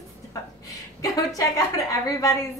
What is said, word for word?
Go check out everybody's